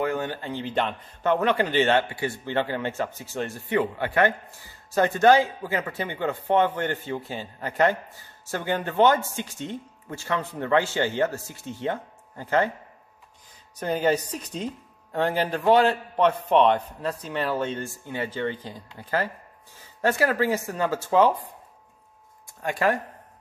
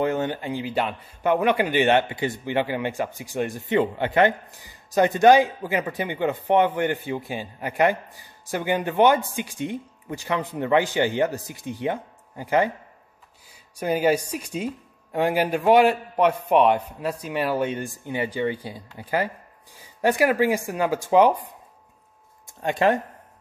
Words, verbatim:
oil in it, and you'll be done. But we're not going to do that because we're not going to mix up six litres of fuel, okay? So today, we're going to pretend we've got a five litre fuel can, okay? So we're going to divide sixty, which comes from the ratio here, the sixty here, okay? So we're going to go sixty, and I'm going to divide it by five, and that's the amount of litres in our jerry can, okay? That's going to bring us to number twelve, okay?